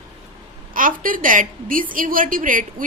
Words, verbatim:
After that, these invertebrates will